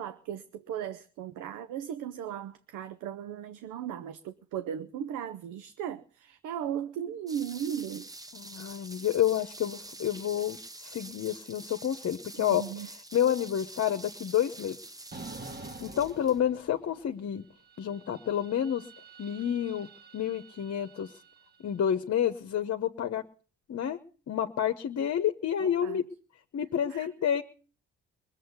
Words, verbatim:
Porque se tu pudesse comprar, eu sei que é um celular muito caro, provavelmente não dá, mas tu podendo comprar à vista, é outro mundo. Ai, amiga, eu acho que eu vou, eu vou seguir assim o seu conselho, porque ó, hum. meu aniversário é daqui dois meses. Então, pelo menos, se eu conseguir juntar pelo menos mil, mil e quinhentos em dois meses, eu já vou pagar, né, uma parte dele e aí eu me, me presentei